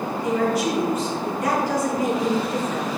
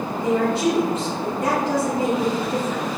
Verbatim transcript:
They are Jews. That doesn't make any difference.